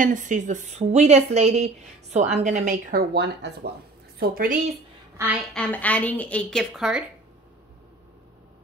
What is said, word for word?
And she's the sweetest lady, so I'm gonna make her one as well. So for these, I am adding a gift card.